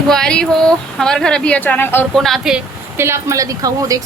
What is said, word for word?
वारी हो हमारे घर अभी अचानक और कोण आथे त्याला आप मला दिखाऊ देख